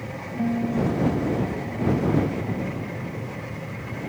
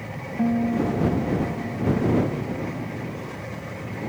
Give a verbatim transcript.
(no speech)